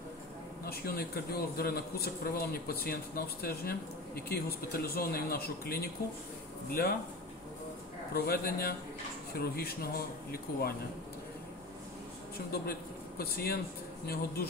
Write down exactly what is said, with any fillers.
Наш юний кардіолог Дарина Куцик привела мені пацієнта на обстеження, який госпіталізований в нашу клініку для проведення хірургічного лікування. Чим добрий пацієнт, в нього дуже